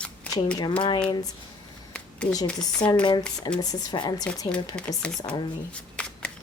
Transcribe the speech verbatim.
change your minds, use your discernments, and this is for entertainment purposes only.